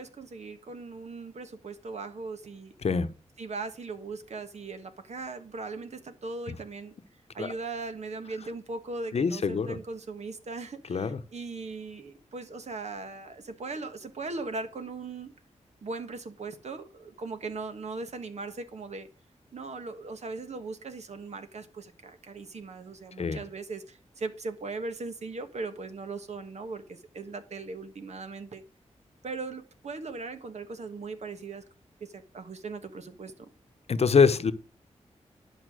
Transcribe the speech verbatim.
puedes conseguir con un presupuesto bajo si, sí. si vas y lo buscas, y en la página probablemente está todo, y también claro. ayuda al medio ambiente un poco de que sí, no seguro. sea tan consumista. Claro. Y pues, o sea, se puede, lo, se puede lograr con un buen presupuesto, como que no, no desanimarse como de, no, lo, o sea, a veces lo buscas y son marcas pues acá carísimas, o sea, sí. muchas veces se, se puede ver sencillo, pero pues no lo son, ¿no? Porque es, es la tele últimamente. Pero puedes lograr encontrar cosas muy parecidas que se ajusten a tu presupuesto. Entonces,